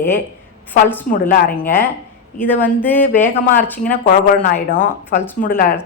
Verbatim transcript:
Pulse மூடில் அரைங்க. இதை வந்து வேகமாக அரைச்சிங்கன்னா குழ குழன்னு ஆகிடும். பல்ஸ் மூடில் அரை